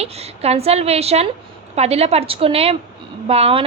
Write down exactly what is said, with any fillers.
కన్సల్వేషన్ పదిలపరుచుకునే భావన